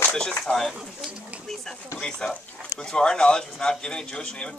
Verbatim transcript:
suspicious time, Lisa. Lisa, who to our knowledge was not given a Jewish name